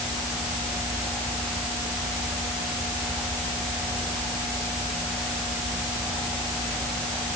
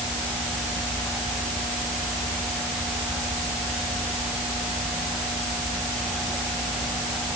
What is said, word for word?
(no speech)